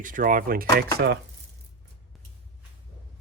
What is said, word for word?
DriveLink Hexa.